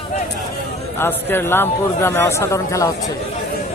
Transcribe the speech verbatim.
আজকের লামপুর গ্রামে অসাধারণ খেলা হচ্ছে।